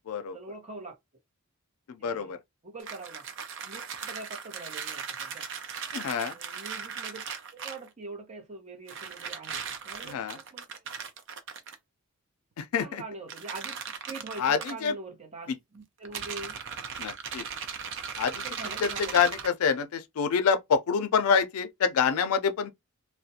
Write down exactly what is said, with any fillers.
आपल्याला बरोबर. ओळखावं लागतं, की बरोबर. Google करावं लागतं. मी सगळ्या टप्प्यात राहिलेलो आहे आता सध्या. हां, आणि म्युझिकमध्ये नाही वाटत की एवढं काही असं व्हेरिएशन वगैरे आहे. त्यामुळे हां. मग छान गाणे होते. जे आधी हिट व्हायचे ना आधीचे कानांवरती. आता पिक आजकालमध्ये नक्कीच. आधीचे कुठेतरी झालं की पिक्चरचे नाही. गाणे कसे आहे ना, ते स्टोरीला पकडून पण राहायचे. त्या गाण्यामध्ये पण